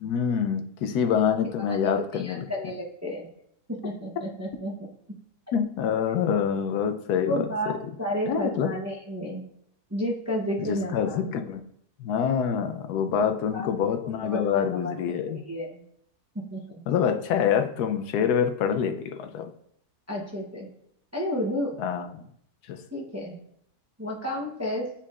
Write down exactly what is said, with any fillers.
हुँ, किसी बहाने किसी तुम्हें बहाने याद मुझे करने याद लगते करने हैं। लगते हैं। अ, बहुत सही, वो बहुत बात सही। सारे हाँ, मतलब खजाने में जिसका जिक्र जिसका यहाँ ज़िक्र हाँ, वो बात उनको बात बहुत उनको बहुत नागवार नागवार गुज़री है। गुजरी है। मतलब अच्छा है यार, तुम शेर-वेर पढ़ लेती हो मतलब। अच्छे से। अरे उर्दू हाँ, अच्छे से। ठीक है। मकाम फैज़